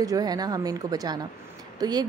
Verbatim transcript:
जो है ना हमें इनको बचाना। तो ये